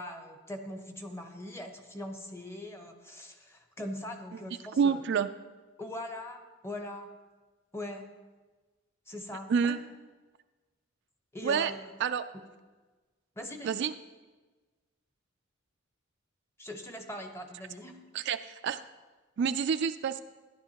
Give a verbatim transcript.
heu, peut-être mon futur mari, être fiancé, heu, comme ça donc heu, Vie je de pense, heu couple. voilà, voilà, ouais, c'est ça Mmh. et Ouais, heu alors vas-y, vas-y. vas-y. Je te je te laisse parler, pa vas-y. OK. Ah, je me disais juste parce